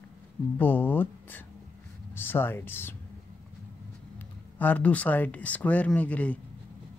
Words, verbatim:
both sides. हर दो side square में गिरे